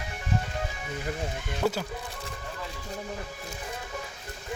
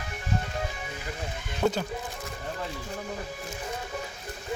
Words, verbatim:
ਦੇਖਦੇ ਆ